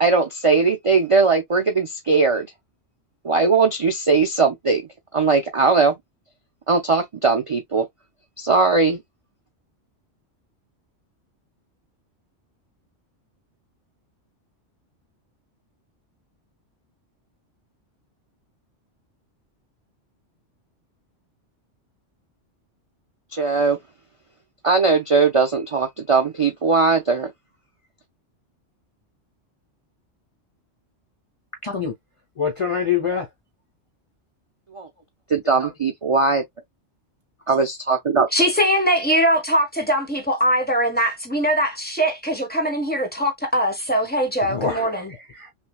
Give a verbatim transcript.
I don't say anything, they're like, we're getting scared. Why won't you say something? I'm like, I don't know. I don't talk to dumb people. Sorry. Joe. I know Joe doesn't talk to dumb people either. Toggle mute. What can I do, Beth? You won't talk to dumb people either. I was talking about... She's saying that you don't talk to dumb people either, and that's... We know that's shit, because you're coming in here to talk to us. So, hey, Joe, good morning.